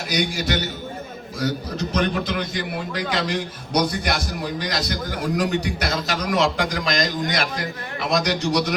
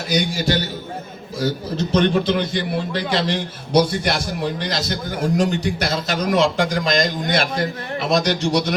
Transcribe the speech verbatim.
এই এটা একটু পরিবর্তন হয়েছে। মইন ভাইকে আমি বলছি যে আসেন, মইন ভাই আসেন, অন্য মিটিং থাকার কারণেও আপনাদের মায়ায় উনি আসেন আমাদের যুবদল